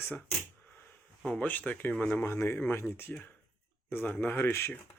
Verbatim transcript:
О, бачите, який в мене магніт є. Не знаю, на гриші